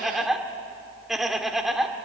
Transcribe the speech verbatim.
(no speech)